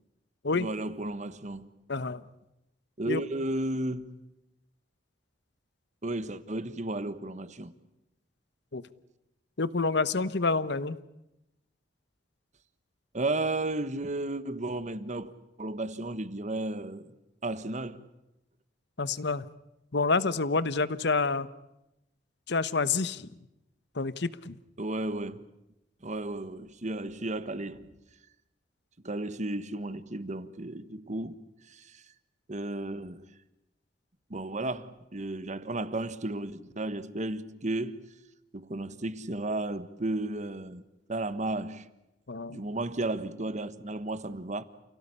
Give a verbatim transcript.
On va Oui. aller en prolongation. Uh-huh. Et Euh, oui, ça veut dire qu'ils vont aller en prolongation. de prolongation, qui va en gagner? Euh, je, bon, maintenant, prolongation, je dirais euh, Arsenal. Arsenal. Bon, là, ça se voit déjà que tu as, tu as choisi ton équipe. Ouais, ouais. Ouais, ouais, ouais. Je suis à, je suis à calé. Je suis calé sur, sur mon équipe, donc euh, du coup, euh, bon, voilà. Je, on attend juste le résultat. J'espère juste que le pronostic sera un peu euh, dans la marge. Voilà. Du moment qu'il y a la victoire d'Arsenal, moi, ça me va.